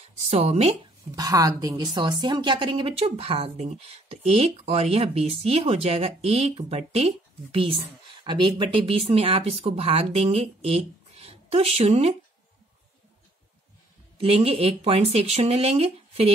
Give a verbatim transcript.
सौ में भाग देंगे, सौ से हम क्या करेंगे बच्चों, भाग देंगे। तो एक और यह बीस, ये हो जाएगा एक बटे बीस। अब एक बटे बीस में आप इसको भाग देंगे, एक तो शून्य लेंगे, एक पॉइंट से एक शून्य लेंगे, फिर